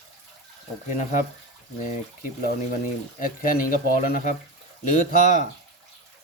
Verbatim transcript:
โอเคนะครับในคลิปเราในวันนี้แค่นี้ก็พอแล้วนะครับหรือถ้า